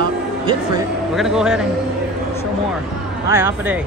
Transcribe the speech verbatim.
Hit for it. We're gonna go ahead and show more. Hi, half a day.